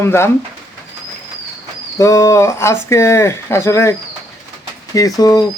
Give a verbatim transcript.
রমজান তো আজকে আসলে কিছু